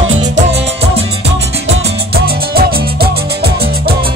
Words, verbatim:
(no speech)